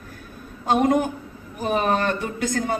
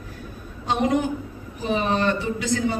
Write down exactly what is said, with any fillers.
ಅವನು ದೊಡ್ಡ ಸಿನಿಮಾ